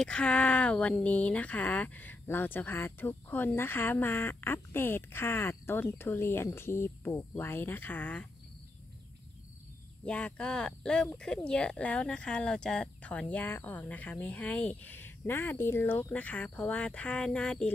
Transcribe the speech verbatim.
ค่ะวันนี้นะคะเราจะพาทุกคนนะคะมาอัปเดตค่ะต้นทุเรียนที่ปลูกไว้นะคะหญ้าก็เริ่มขึ้นเยอะแล้วนะคะเราจะถอนหญ้าออกนะคะไม่ให้หน้าดินรกนะคะเพราะว่าถ้าหน้าดิน